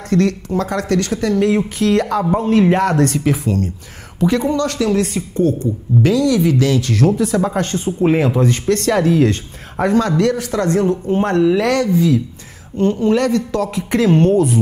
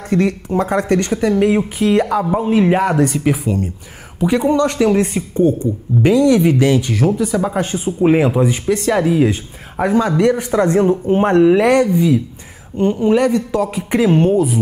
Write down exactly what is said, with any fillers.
uma característica até meio que abaunilhada esse perfume. Porque como nós temos esse coco bem evidente, junto a esse abacaxi suculento, as especiarias, as madeiras trazendo uma leve, um, um leve toque cremoso,